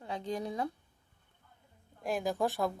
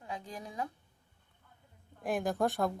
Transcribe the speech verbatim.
লাগিয়ে নিলাম। এই দেখো সব